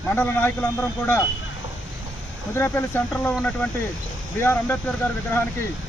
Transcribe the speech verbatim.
మండల నాయకులందరం కూడా కుదిరేపల్లి సెంటర్లో ఉన్నటువంటి బిఆర్ అంబేద్కర్ గారి విగ్రహానికి